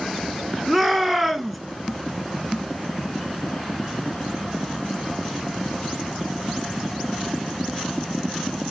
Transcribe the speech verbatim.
No!